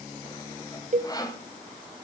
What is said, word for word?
(no speech)